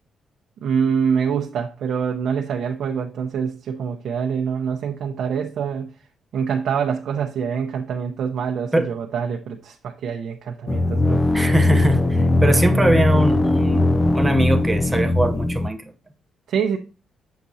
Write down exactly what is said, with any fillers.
Mm, me gusta, pero no le sabía el juego, entonces yo como que dale, no, no sé encantar esto. Encantaba las cosas y hay encantamientos malos y Pero, yo, dale, pero entonces ¿para qué hay encantamientos, bro? pero siempre había un, un, un amigo que sabía jugar mucho Minecraft. Sí, sí.